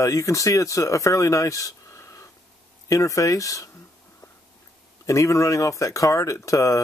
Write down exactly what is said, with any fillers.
Uh, you can see it's a fairly nice interface, and even running off that card, it uh,